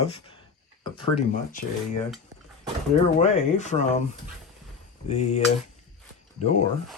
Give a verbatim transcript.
a pretty much a uh, clear way from the uh, door